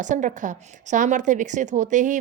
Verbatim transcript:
आसन रखा। सामर्थ्य विकसित होते ही